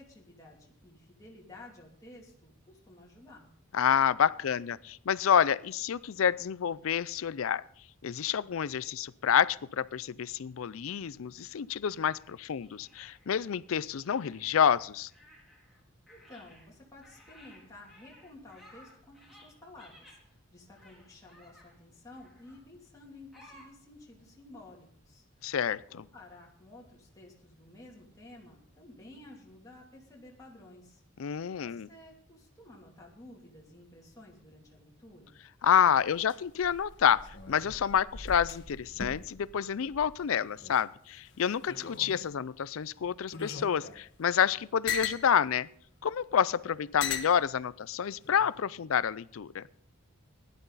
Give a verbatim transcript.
Criatividade e fidelidade ao texto costuma ajudar. Ah, bacana. Mas olha, e se eu quiser desenvolver esse olhar? Existe algum exercício prático para perceber simbolismos e sentidos mais profundos, mesmo em textos não religiosos? Então, você pode experimentar recontar o texto com as suas palavras, destacando o que chamou a sua atenção e pensando em possíveis sentidos simbólicos. Certo. Comparar com outros textos do mesmo tema também ajuda a perceber padrões. Hum. Você costuma notar dúvidas e impressões durante a leitura? Ah, eu já tentei anotar, mas eu só marco frases interessantes e depois eu nem volto nelas, sabe? E eu nunca discuti essas anotações com outras pessoas, mas acho que poderia ajudar, né? Como eu posso aproveitar melhor as anotações para aprofundar a leitura?